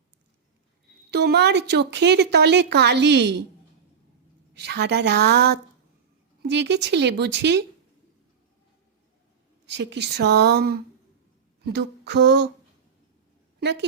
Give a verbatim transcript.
তোমার চোখের তলে কালি, সারা রাত জেগেছিলে বুঝি? সে কি শ্রম, দুঃখ নাকি